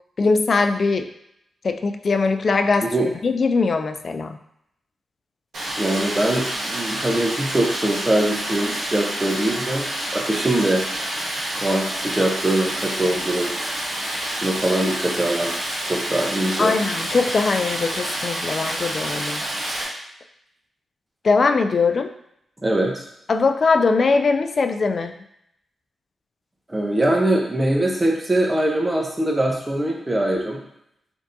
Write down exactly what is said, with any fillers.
Bilimsel bir teknik diye moleküler Hı gaz hı. teoriye girmiyor mesela. Yani ben tabii ki çok sınıfsal bir suyun sıcaklığı değil de ateşin de kuantum sıcaklığının kaç olduğunu falan dikkate alan çok daha ince. Aynen. Çok daha ince kesinlikle. Bence de öyle. Devam ediyorum. Evet. Avokado meyve mi sebze mi? Ee, Yani meyve sebze ayrımı aslında gastronomik bir ayrım.